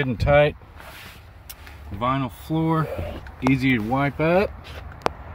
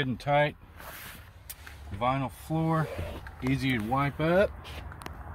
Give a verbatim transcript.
good and tight. Vinyl floor, easy to wipe up.